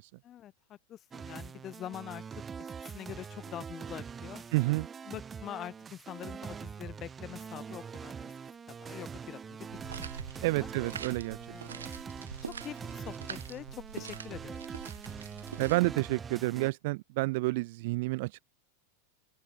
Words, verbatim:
Evet, haklısın. Yani, bir de zaman artık eskisine göre çok daha hızlı akıyor. Hı hı. Bir bakıma artık insanların o dizileri bekleme sabrı o kadar da eskisi kadar yok. Bir an önce bitsin Evet, istiyorlar. evet, öyle gerçekten. Çok keyifli bir sohbetti. Çok teşekkür ederim. Eee, ben de teşekkür ederim. Gerçekten ben de böyle zihnimin açık